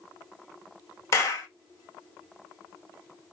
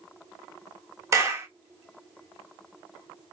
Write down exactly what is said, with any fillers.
(no speech)